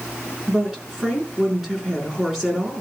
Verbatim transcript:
But Frank wouldn't have had a horse at all.